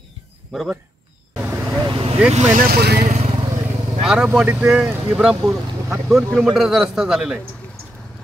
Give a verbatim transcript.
बरोबर. एक महिन्यापूर्वी आरबवाडी ते इब्रामपूर हा दोन किलोमीटरचा रस्ता झालेला आहे.